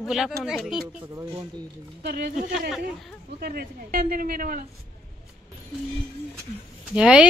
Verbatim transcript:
बुला फोन करी कर रहे थे कर रहे थे वो कर रहे थे मेरा वाला जय